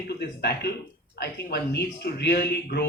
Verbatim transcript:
into this battle, I think one needs to really grow